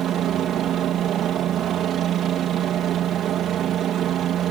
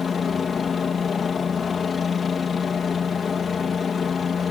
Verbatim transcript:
(no speech)